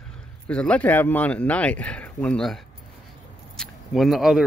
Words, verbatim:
because I'd like to have them on at night when the when the other